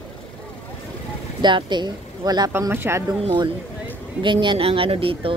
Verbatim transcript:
Dati, wala pang masyadong mall. Ganyan ang ano dito.